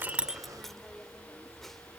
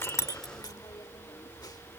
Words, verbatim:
(no speech)